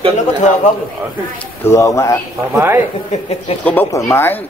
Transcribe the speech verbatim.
Nó có thừa không? Thừa không ạ? Thoải mái. Có bốc thoải mái.